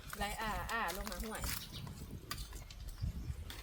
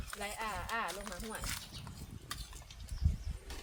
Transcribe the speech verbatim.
ไหลอ่าอ่าลงมาห่วย